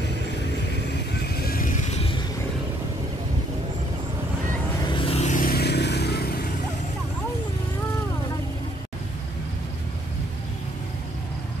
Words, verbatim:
(no speech)